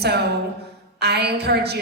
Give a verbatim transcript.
So I encourage you